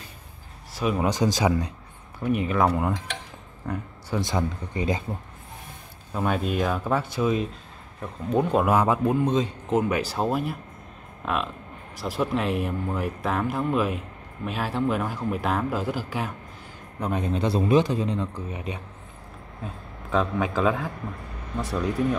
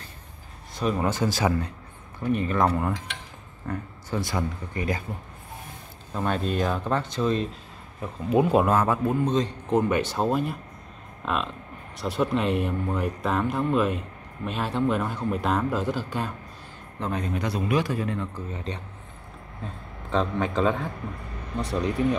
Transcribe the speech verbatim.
Sơn của nó sơn sần này, các bác nhìn cái lòng của nó này. Đấy, sơn sần cực kỳ đẹp luôn. Dòng này thì các bác chơi khoảng bốn quả loa bass bốn mươi, côn bảy sáu ấy nhá. À, sản xuất ngày mười tám tháng mười, mười hai tháng mười năm hai không một tám, đời rất là cao. Dòng này thì người ta dùng lướt thôi cho nên là cực đẹp. Này, cả mạch clutch hát mà nó xử lý tín hiệu